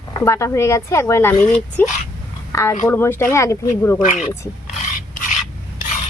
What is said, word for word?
বাটা হয়ে গেছে, একবারে নামিয়ে নিচ্ছি। আর গোলমরিচটা আমি আগে থেকে গুঁড়ো করে নিয়েছি।